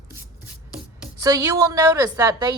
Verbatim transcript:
So you will notice that they